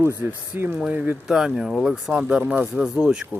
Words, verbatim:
Друзі, всім мої вітання. Олександр на зв'язочку.